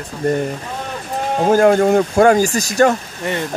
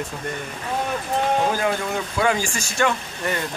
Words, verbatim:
네. 어머니 아버지 오늘 보람이 있으시죠? 네.